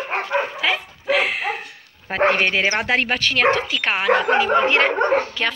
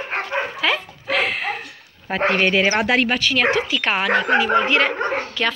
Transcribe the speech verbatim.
Eh? Fatti vedere, va a dare i bacini a tutti i cani, quindi vuol dire che ha